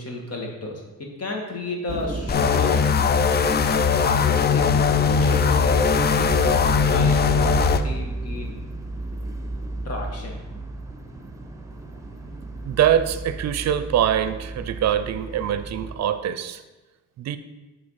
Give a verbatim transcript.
social collectors. It can create a stronger challenge they gain traction. That's a crucial point regarding emerging artists. The